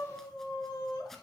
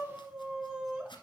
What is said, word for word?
(no speech)